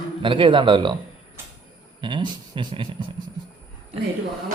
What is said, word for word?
നിനക്ക് എഴുതാണ്ടാവല്ലോ.